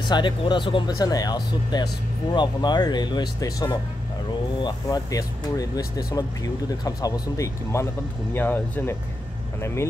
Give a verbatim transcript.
Side Korasu competition I also Tezpur আপোনাৰ railway station আৰু আপোনাৰ Tezpur railway station view to the comes house on the কিমান এটা ধুনীয়া হৈছে নে মানে